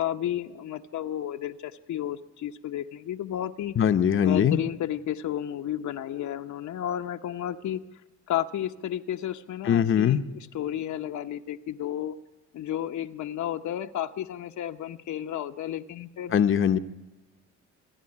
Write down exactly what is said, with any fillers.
भी मतलब वो दिलचस्पी हो उस चीज़ को देखने की, तो बहुत ही हाँ जी, हाँ जी। बेहतरीन तरीके से वो मूवी बनाई है उन्होंने और मैं कहूँगा कि काफ़ी इस तरीके से उसमें ना हुँ, ऐसी हुँ। स्टोरी है लगा लीजिए कि दो जो एक बंदा होता है वह काफ़ी समय से एफ वन खेल रहा होता है लेकिन फिर हाँ जी, हाँ जी।